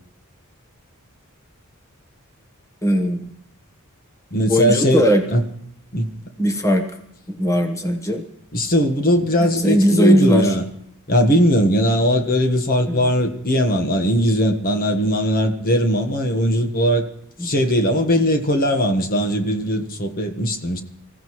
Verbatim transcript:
Ee, Mesela oyunculuk şey olarak ah, bir fark var mı sence? işte bu da birazcık Mesela İngiliz etkili oyuncular. ya. Ya bilmiyorum, genel olarak öyle bir fark var diyemem. Hani İngiliz yönetmenler bilmem neler derim ama hani oyunculuk olarak şey değil, ama belli ekoller varmış. Daha önce biriyle sohbet etmiştim işte.